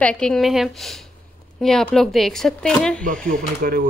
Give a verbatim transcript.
Packing में है, ये आप लोग देख सकते हैं। बाकी ओपन करे